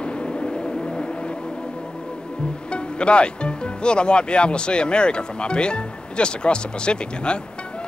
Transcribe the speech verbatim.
G'day. Thought I might be able to see America from up here. You're just across the Pacific, you know.